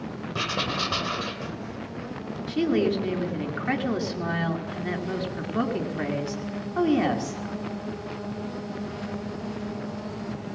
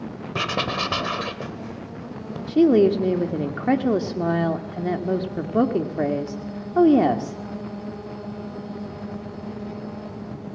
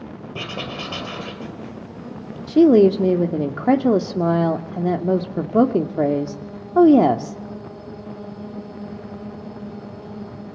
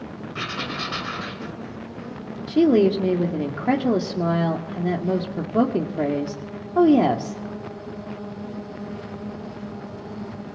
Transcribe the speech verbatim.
She leaves me with an incredulous smile and that most provoking phrase, "Oh yes."